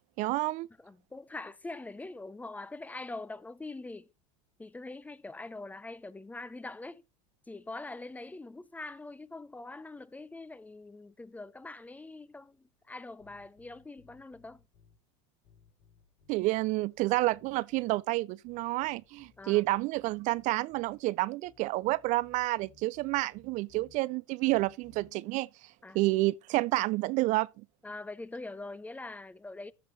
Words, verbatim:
hiểu không? Cũng phải xem để biết và ủng hộ à. Thế vậy idol đọc đóng phim thì thì tôi thấy hay kiểu idol là hay kiểu bình hoa di động ấy, chỉ có là lên đấy thì một hút fan thôi chứ không có năng lực ấy. Thế vậy thường thường các bạn ấy không, idol của bà đi đóng phim có năng lực không? Thì thực ra là cũng là phim đầu tay của chúng nó ấy. À. Thì đóng thì còn chán chán mà nó cũng chỉ đóng cái kiểu web drama để chiếu trên mạng, nhưng mình chiếu trên tivi hoặc là phim chuẩn chính ấy à. Thì xem tạm thì vẫn được. À, vậy thì tôi hiểu rồi, nghĩa là đội đấy